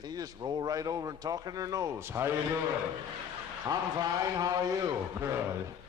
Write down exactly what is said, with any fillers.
You just roll right over and talk in their nose. How you doing? I'm fine. How are you? Good.